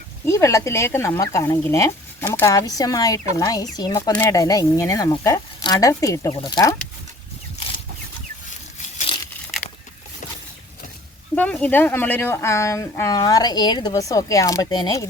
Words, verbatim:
ഈ വെള്ളത്തിലേക്ക് നമുക്കാണെങ്കിൽ നമുക്ക് ആവശ്യമായിട്ടുള്ള ഈ ശീമക്കൊന്നയുടെ ഇല ഇങ്ങനെ നമുക്ക് അടർത്തിയിട്ട് കൊടുക്കാം. ഇപ്പം ഇത് നമ്മളൊരു ആറ് ഏഴ് ദിവസമൊക്കെ ആകുമ്പോഴത്തേന്